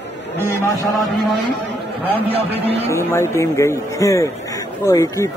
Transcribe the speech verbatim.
माशाल्लाह टीम आई टीम आई टीम गई वो एक ही